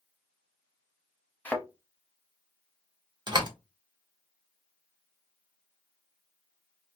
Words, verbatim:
(no speech)